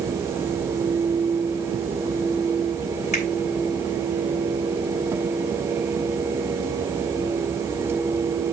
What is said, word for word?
(no speech)